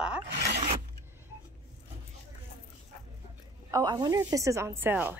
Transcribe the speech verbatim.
black. Oh, I wonder if this is on sale.